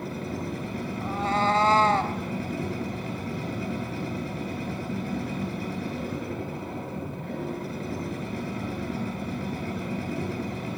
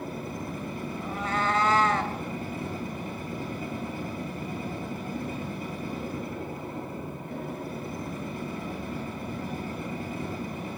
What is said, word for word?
(no speech)